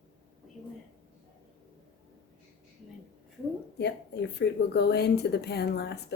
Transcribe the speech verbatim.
We went, we went fruit. Yep, your fruit will go into the pan last.